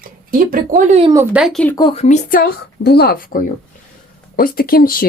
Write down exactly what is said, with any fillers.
і приколюємо в декількох місцях булавкою. Ось таким чином.